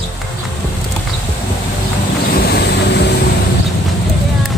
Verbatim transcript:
(no speech)